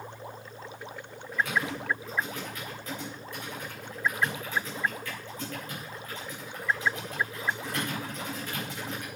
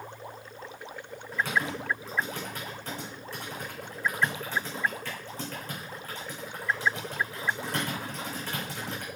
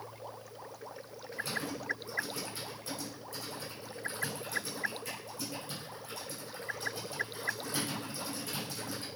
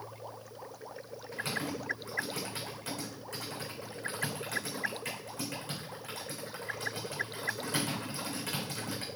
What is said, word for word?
(no speech)